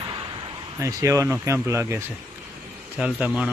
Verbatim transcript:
અહીં સેવાનો કેમ્પ લાગે છે ચાલતા માણસ